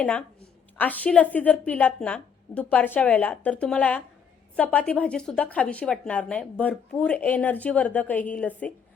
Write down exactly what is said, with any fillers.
ना अशी लस्सी जर पिलात ना दुपारच्या वेळेला तर तुम्हाला चपाती भाजी सुद्धा खावीशी वाटणार नाही. भरपूर एनर्जी वर्धक आहे ही लस्सी.